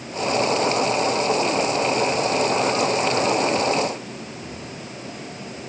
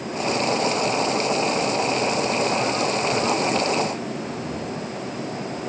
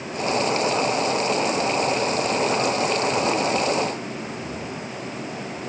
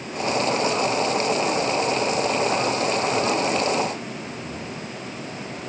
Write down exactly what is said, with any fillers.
(no speech)